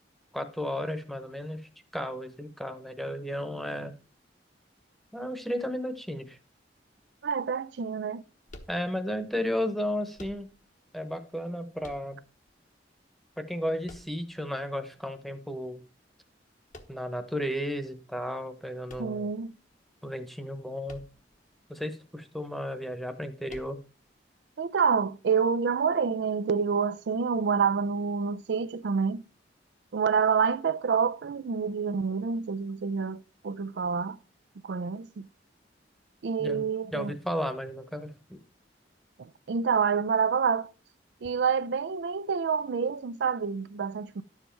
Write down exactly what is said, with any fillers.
Quatro horas, mais ou menos, de carro, esse de carro, né? De avião é, é uns trinta minutinhos. Ah, é pertinho, né? É, mas é um interiorzão, assim, é bacana pra, pra quem gosta de sítio, né? Gosta de ficar um tempo na natureza e tal, pegando um Sim. um ventinho bom. Não sei se tu costuma viajar para interior. Então, eu já morei, né, no interior, assim, eu morava no, no sítio também. Eu morava lá em Petrópolis, no Rio de Janeiro, não sei se você já ouviu falar, ou conhece. Já, E, já ouvi falar, mas nunca fui. então, aí eu morava lá. E lá é bem, bem interior mesmo, sabe? Bastante.